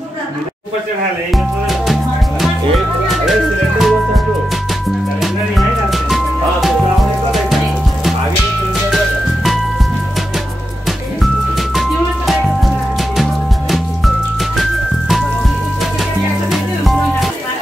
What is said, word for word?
ऊपर चढ़ा ले ये थोड़ा एक एक सिलेंडर वो समझो सिलेंडर नहीं है जाते हां तो राउंड को ले आगे सिलेंडर